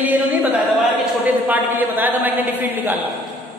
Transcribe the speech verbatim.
ये नहीं बताया था, वायर के छोटे से पार्ट के लिए बताया था मैग्नेटिक फील्ड निकालना।